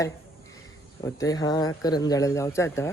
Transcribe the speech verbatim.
होतोय हा करंजाला जाऊचा आता